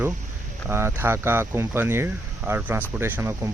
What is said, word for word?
থাকা কোম্পানির আর transportation company